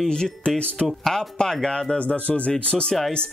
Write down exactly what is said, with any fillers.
de texto apagadas das suas redes sociais